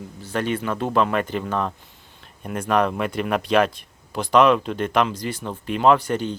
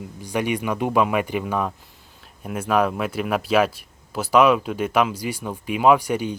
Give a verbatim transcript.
залізна дуба метрів на, я не знаю, метрів на п'ять поставив туди, там, звісно, впіймався рій.